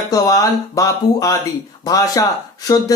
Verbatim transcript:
कव्वाल, बापू आदि। भाषा शुद्ध